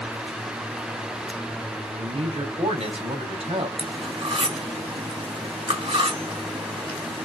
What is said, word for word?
Use your coordinates in order to tell.